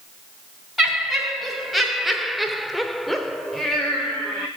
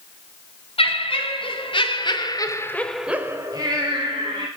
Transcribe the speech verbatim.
(no speech)